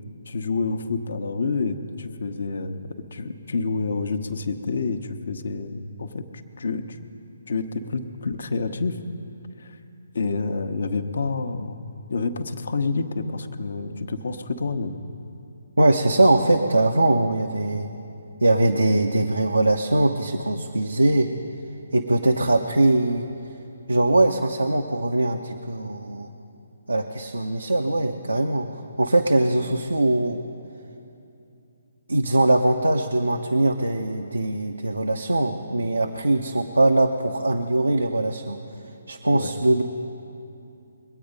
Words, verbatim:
Tu jouais au foot à la rue et tu faisais, euh, tu, tu jouais aux jeux de société et tu faisais, en fait, tu, tu, tu, tu étais plus, plus créatif et euh, il n'y avait pas, il y avait pas de cette fragilité parce que tu te construis toi-même. Ouais, c'est ça, en fait, avant, il y avait, il y avait des, des vraies relations qui se construisaient, et peut-être après, genre, ouais, sincèrement, pour revenir un petit peu à la question initiale, ouais, carrément. En fait, les réseaux sociaux, ils ont l'avantage de maintenir des, des, des relations, mais après, ils sont pas là pour améliorer les relations. Je pense Ouais. le